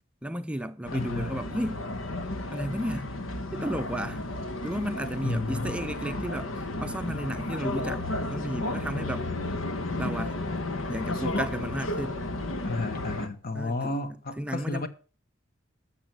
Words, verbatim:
แล้วบางทีเราเราไปดูแล้วก็แบบเฮ้ยอะไรวะเนี่ยไม่ตลกว่ะหรือว่ามันอาจจะมีแบบอีสเตอร์เอ็กเล็กๆที่แบบเอาซ่อนมาในหนังที่เรารู้จักก็มีมันก็ทำให้แบบเราอะอยากจะโฟกัสกับมันมากขึ้นอ่าอ่าอ๋อถึงถึงหนังมันจะ